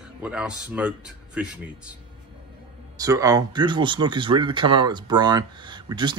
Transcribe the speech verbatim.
what our smoked fish needs. So our beautiful snook is ready to come out of its brine. We just need